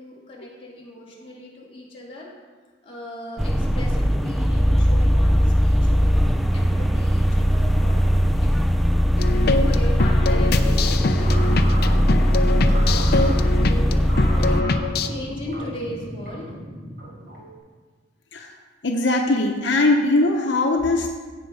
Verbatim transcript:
connected emotionally to each other, uh, expressing feelings, showing honesty, showing empathy each other, and for your life. Change in today's world. Exactly. And you know how this